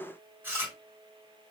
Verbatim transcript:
(no speech)